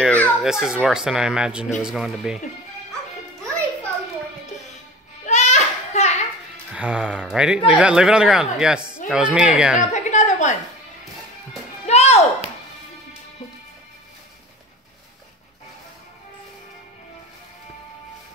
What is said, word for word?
Dude, this is worse than I imagined it was going to be. Alrighty, leave that, leave it on the ground. Yes, that was me again. Now pick another one. No!